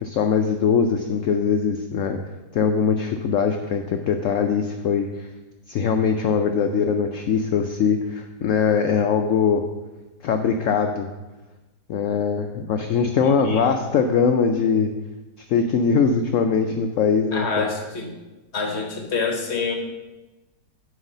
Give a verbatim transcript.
pessoal mais idoso, assim, que às vezes, né, tem alguma dificuldade para interpretar ali se foi, se realmente é uma verdadeira notícia ou se, né, é algo fabricado. É, eu acho que a gente tem uma vasta gama de, de fake news ultimamente no país, né, Ah, cara? acho que a gente tem assim.